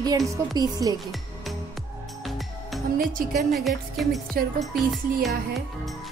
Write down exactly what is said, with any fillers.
Ingredients को piece लेंगे। हमने चिकन नगेट्स के मिक्सचर को पीस लिया है।